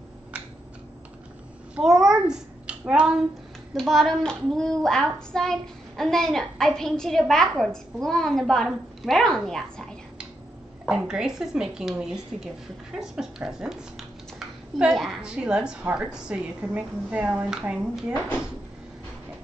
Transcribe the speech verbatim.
forwards, around the bottom, blue outside, and then I painted it backwards, blue on the bottom, red on the outside. And Grace is making these to give for Christmas presents. But yeah. She loves hearts, so you could make Valentine gifts.